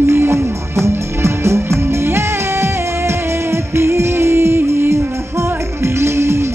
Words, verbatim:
(no speech)